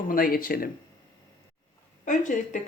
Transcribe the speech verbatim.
Yapımına geçelim. Öncelikle